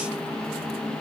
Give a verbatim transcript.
(no speech)